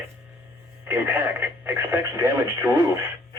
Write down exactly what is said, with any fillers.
Impact. Expects damage to roofs,